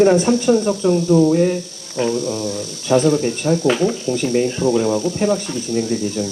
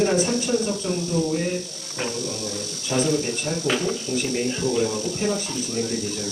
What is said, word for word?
한 삼천 석 정도의 어, 어, 좌석을 배치할 거고 공식 메인 프로그램하고 폐막식이 진행될 예정입니다.